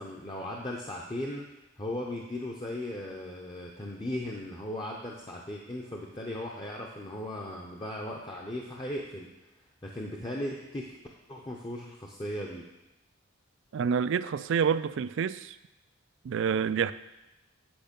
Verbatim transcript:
لو عدى لساعتين هو بيديله زي آه، تنبيه ان هو عدى لساعتين، فبالتالي هو هيعرف ان هو مضيع وقت عليه فهيقفل. لكن بالتالي التيك توك ما فيهوش الخاصية دي. انا لقيت خاصيه برضو في الفيس، آه، دي